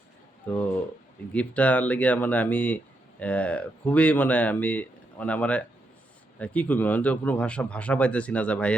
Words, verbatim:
তো গিফটটার লাগিয়া মানে আমি খুবই মানে আমি মানে আমারে কি কইব? আমি তো কোনো ভাষা ভাষা পাইতেছি না যে ভাইয়া